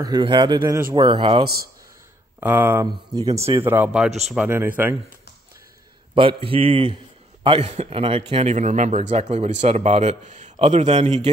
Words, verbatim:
who had it in his warehouse. Um, you can see that I'll buy just about anything. But he, I, and I can't even remember exactly what he said about it, other than he gave